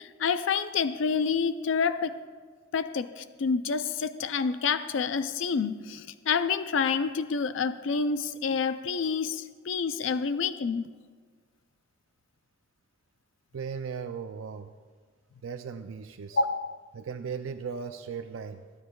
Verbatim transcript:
I find it really therapeutic to just sit and capture a scene. I've been trying to do a plain air piece, piece every weekend. Plain air, oh wow, that's ambitious. I can barely draw a straight line.